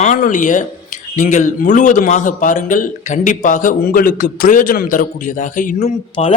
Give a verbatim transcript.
காணொளியை நீங்கள் முழுவதுமாக பாருங்கள். கண்டிப்பாக உங்களுக்கு பிரயோஜனம் தரக்கூடியதாக இன்னும் பல